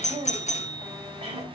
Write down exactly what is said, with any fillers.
(no speech)